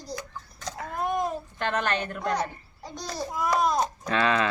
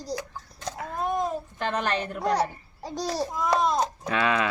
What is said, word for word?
చాలా ఐదు రూపాయలు